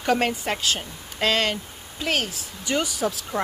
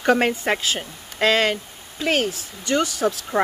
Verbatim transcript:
comment section, and please do subscribe.